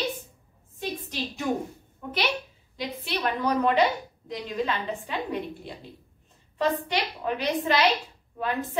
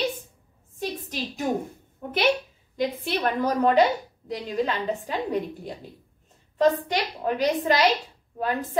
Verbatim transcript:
is sixty-two. Okay. Let's see one more model. Then you will understand very clearly. First step, always write one side.